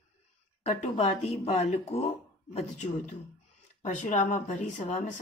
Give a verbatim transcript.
कटुबादी बाल को बदजोदु। परशुरामा भरी सभा में